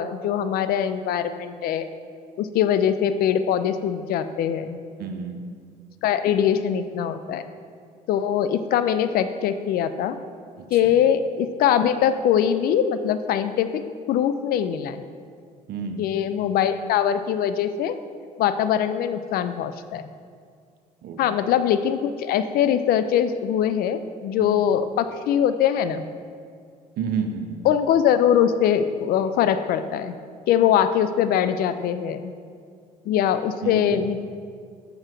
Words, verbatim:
जो हमारा एनवायरनमेंट है, उसकी वजह से पेड़-पौधे सूख जाते हैं, हुँ, हुँ। उसका रेडिएशन इतना होता है। तो इसका मैंने फैक्ट चेक किया था कि अच्छा। इसका अभी तक कोई भी मतलब साइंटिफिक प्रूफ नहीं मिला है हुँ। कि मोबाइल टावर की वजह से वातावरण में नुकसान पहुंचता है। हाँ, ओह! मतलब लेकिन कुछ ऐसे रिसर्चेस हुए हैं जो पक्षी होते हैं ना, हुँ, हुँ, हुँ। उनको ज़रूर उससे अ, फ़र्क पड़ता है कि वो आके उस पे बैठ जाते हैं या उससे हुँ।